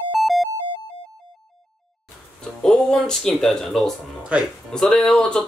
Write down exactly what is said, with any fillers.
黄金チキンってあるじゃん、ローソンの。はい。それをちょっ